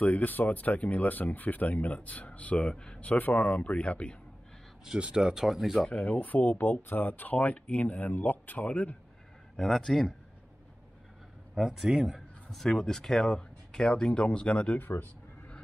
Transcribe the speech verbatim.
the, this side's taken me less than fifteen minutes. So, so far I'm pretty happy. Let's just uh, tighten these up. Okay, all four bolts are tight in and Loctited, and that's in. That's in. Let's see what this cow, cow ding dong is going to do for us.